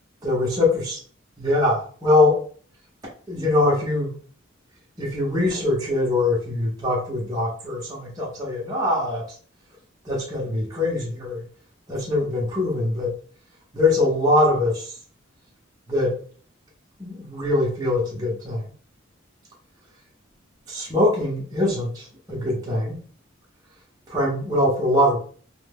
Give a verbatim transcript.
The receptors, yeah. Well, you know, if you if you research it, or if you talk to a doctor or something, they'll tell you, nah, that's that's got to be crazy, or that's never been proven. But there's a lot of us that really feel it's a good thing. Smoking isn't a good thing. Well, for a lot of